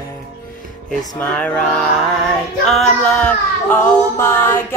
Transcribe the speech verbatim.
It's my right. I'm like, oh my God.